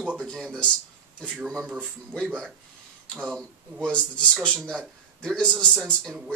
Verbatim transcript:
what began this, if you remember from way back, um, was the discussion that there is a sense in which